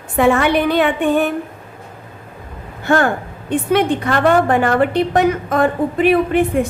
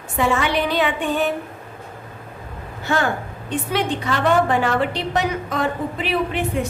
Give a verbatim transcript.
सलाह लेने आते हैं। हाँ, इसमें दिखावा, बनावटीपन और ऊपरी ऊपरी